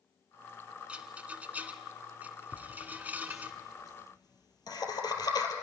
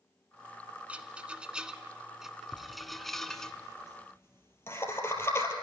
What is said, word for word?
(no speech)